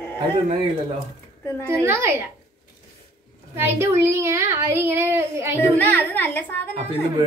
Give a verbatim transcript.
അത് തിന്നാൻ കഴിയില്ലല്ലോ. തിന്നാൻ കഴിയില്ല. അതിന്റെ ഉള്ളിൽ ഇങ്ങനെ അതിങ്ങനെ അതിന്റെ ഉള്ളിൽ അത് നല്ല സാധനം.